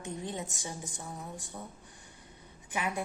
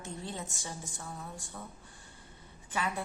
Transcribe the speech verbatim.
T V. Let's run the song also. Can't